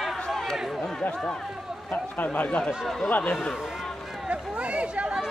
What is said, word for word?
Já está. Está mais. Lá dentro.